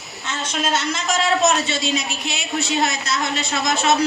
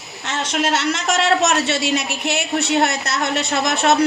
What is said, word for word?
আসলে রান্না করার পর যদি নাকি খেয়ে খুশি হয় তাহলে সবার সব